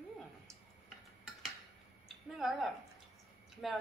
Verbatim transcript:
ไม่งั้นแบบแมว